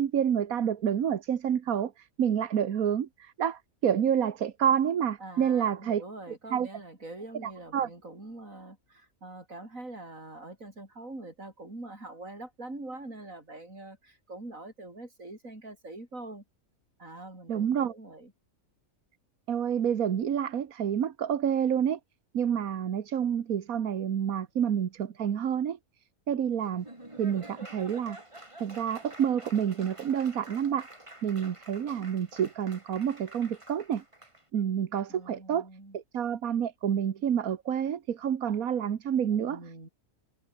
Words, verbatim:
viên người ta được đứng ở trên sân khấu, mình lại đổi hướng. Đó, kiểu như là, trẻ con ấy mà, nên À, là thầy hiểu rồi, có hay nghĩa là, kiểu, giống như là, hơn. bạn cũng, ơ, ờ, cảm thấy là ở trên sân khấu người ta cũng, ơ, hào quang lấp lánh quá nên là bạn, ơ, cũng đổi từ bác sĩ sang ca sĩ, phải hông? À, mình cũng Đúng rồi. hiểu rồi. Eo ơi, bây giờ nghĩ lại ấy, thấy mắc cỡ ghê luôn ấy. Nhưng mà nói chung thì sau này mà khi mà mình trưởng thành hơn ấy, cái đi làm thì mình cảm thấy là thật ra ước mơ của mình thì nó cũng đơn giản lắm bạn. Mình thấy là mình chỉ cần có một cái công việc tốt này, ừm, mình có sức khỏe tốt Ừm. để cho ba mẹ của mình khi mà ở quê á thì không còn lo lắng cho mình nữa. Ừm.